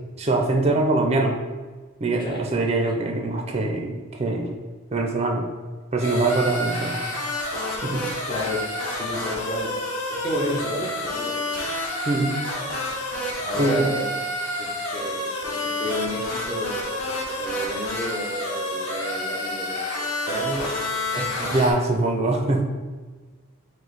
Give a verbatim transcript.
Su acento era colombiano. Miguel, no sé, diría yo que, que más que, que, que venezolano. Pero si no sabe contar venezolano. Claro, sí, igual. Qué bonito, ¿no? Sí. Ahora, ya, supongo.